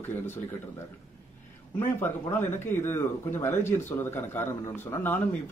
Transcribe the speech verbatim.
என்று சொல்லி கேட்டிருந்தார்கள். உண்மையை பார்க்க போனால் எனக்கு இது கொஞ்சம் அலர்ஜி என்று சொல்வதற்கான காரணம் என்னன்னு சொன்னால், நானும்